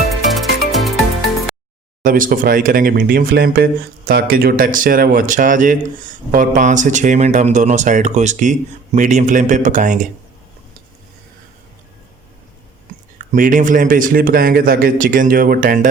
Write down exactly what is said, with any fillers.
अब इसको फ्राई करेंगे मीडियम फ्लेम पे ताकि जो टेक्सचर है वो अच्छा आ जाए और पाँच से छः मिनट हम दोनों साइड को इसकी मीडियम फ्लेम पे पकाएंगे। मीडियम फ्लेम पे इसलिए पकाएंगे ताकि चिकन जो है वो टेंडर